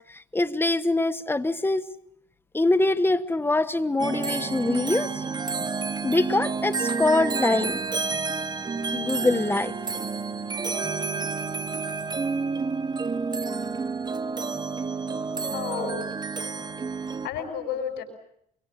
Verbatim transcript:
Is laziness a disease? Immediately after watching motivation videos? Because it's called lying. Google Life. Oh, I think Google would